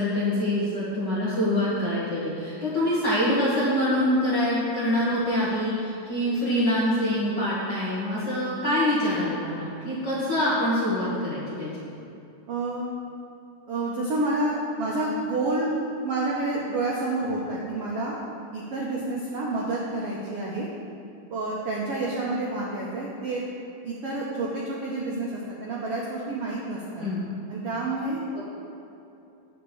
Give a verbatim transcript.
Consultancy जर तुम्हाला सुरुवात करायची होती, तर तुम्ही साइड हसल म्हणून कराय करणार होते आधी, की फ्रीलान्सिंग, पार्ट टाईम असं काय विचार आला मनात, की कसं आपण सुरुवात करायची त्याची? अ, अ, जसं मला माझा गोल माझ्याकडे डोळ्यासमोर होता, की मला इतर बिझनेसला मदत करायची आहे. अ, त्यांच्या यशामध्ये भाग घ्यायचा आहे. ते इतर छोटे-छोटे जे बिझनेस असतात, त्यांना बऱ्याच गोष्टी माहीत नसतात हं. आणि त्यामुळे